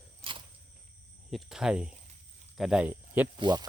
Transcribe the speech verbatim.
เฮ็ดไข่ก็ได้เฮ็ดปวก